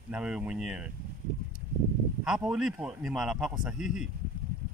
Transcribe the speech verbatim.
na wewe mwenyewe. Hapo ulipo ni mahali pako sahihi.